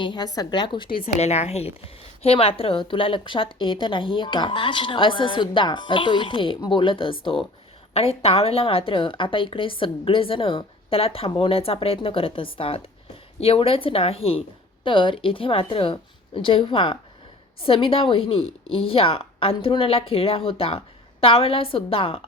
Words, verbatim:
ह्या सगळ्या गोष्टी झालेल्या आहेत हे मात्र तुला लक्षात येत नाहीये का, असं सुद्धा तो इथे बोलत असतो. आणि त्यावेळेला मात्र आता इकडे सगळेजण त्याला थांबवण्याचा प्रयत्न करत असतात. एवढंच नाही तर इथे मात्र जेव्हा समिधा वहिनी ह्या अंथरुणाला खिळल्या होत्या त्यावेळेला सुद्धा